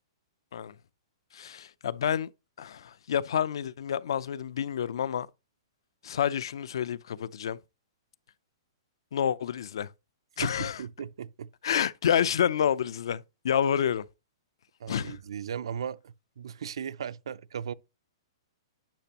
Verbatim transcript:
Yani. Ya ben yapar mıydım, yapmaz mıydım bilmiyorum ama sadece şunu söyleyip kapatacağım. Ne olur izle. Gerçekten ne olur izle. Yalvarıyorum. Abi izleyeceğim ama bu şeyi hala kafam